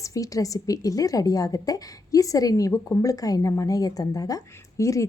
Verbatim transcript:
Sweet recipe ಇಲ್ಲಿ ready ಆಗುತ್ತೆ. ಈ ಸರಿ ನೀವು ಕುಂಬಳಕಾಯಿನ ಮನೆಗೆ ತಂದಾಗ ಈ ರೀತಿ